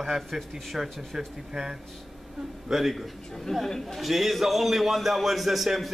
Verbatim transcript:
have fifty shirts and fifty pants. Very good. She is the only one that wears the same thing.